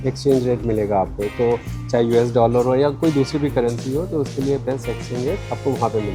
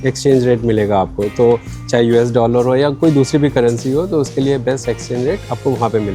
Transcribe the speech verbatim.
Exchange rate मिलेगा आपको। तो चाहे यूएस डॉलर हो या कोई दूसरी भी करेंसी हो, तो उसके लिए बेस्ट एक्सचेंज रेट आपको वहाँ पे मिलेगा।